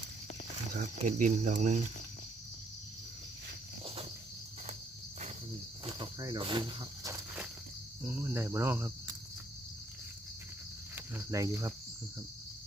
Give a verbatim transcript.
นะครับเห็ดดินดอกนึงตอกให้ดอกนึงครับโอ้ได้บ่น้องครับได้อยู่ครับครับ